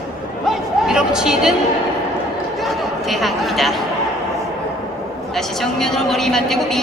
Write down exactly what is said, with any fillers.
밀어붙이는 대항입니다. 다시 정면으로 머리 맞대고 밀